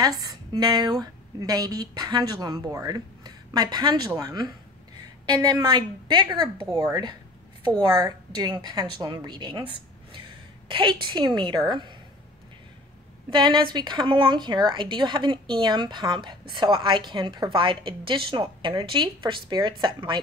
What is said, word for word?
yes, no, maybe pendulum board, my pendulum, and then my bigger board for doing pendulum readings, K two meter. Then as we come along here, I do have an E M pump, so I can provide additional energy for spirits that might